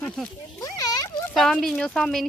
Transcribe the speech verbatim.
Bu ne? Bu Sen bilmiyorsan beni